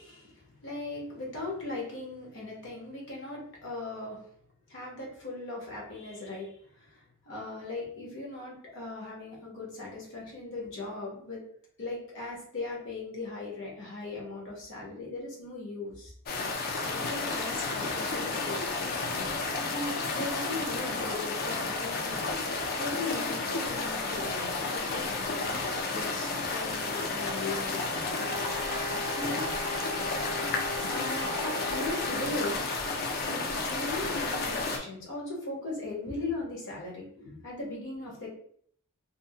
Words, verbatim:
Like without liking anything, we cannot uh, have that full of happiness, right? Uh, like if you're not uh, having a good satisfaction in the job with, like as they are paying the high re- high amount of salary, there is no use. Even the best opportunity in life, we there will be no growth or no no life to have uh, satisfaction in that office and doing that job. So uh, even today, like many big professions also focus heavily on the salary at the beginning of the